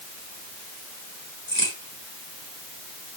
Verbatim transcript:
(no speech)